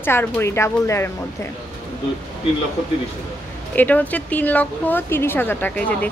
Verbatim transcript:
চার ভরি ডাবল লেয়ারের মধ্যে তিন লক্ষ তিরিশ হাজার। এটা হচ্ছে তিন লক্ষ তিরিশ হাজার টাকা। এই যে